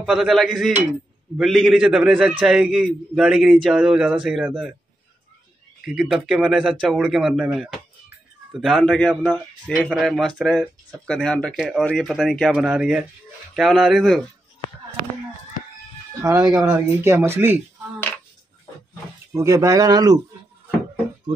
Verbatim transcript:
पता चला किसी बिल्डिंग के नीचे दबने से अच्छा है कि गाड़ी के नीचे आ जाओ, ज़्यादा सही रहता है, क्योंकि दब के मरने से अच्छा उड़ के मरने में। तो ध्यान रखें अपना, सेफ रहे, मस्त रहे, सबका ध्यान रखें। और ये पता नहीं क्या बना रही है, क्या बना रही है? तो खाना में क्या बना रही है? क्या मछली? वो क्या बैगन आलू?